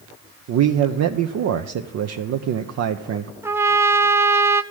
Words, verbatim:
We have met before, said Felicia, looking at Clyde Frank.